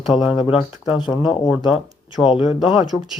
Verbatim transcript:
yumurtalarını bıraktıktan sonra orada çoğalıyor. Daha çok